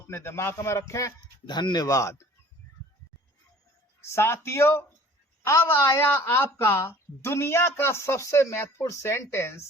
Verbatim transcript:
अपने दिमाग में रखें। धन्यवाद साथियों। अब आया आपका दुनिया का सबसे महत्वपूर्ण सेंटेंस